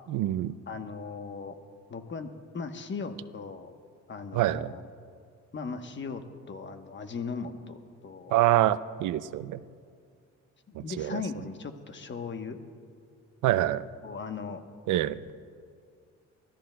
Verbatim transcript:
うん。あの、僕は、まあ、塩と、あはい。の、まあまあ、塩と、あの、味の素と、ああ、いいですよね。間で、最後違いないですね。にちょっと醤油はいはを、あの、い。ええ。